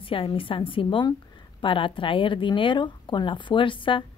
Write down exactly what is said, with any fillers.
de mi San Simón para atraer dinero con la fuerza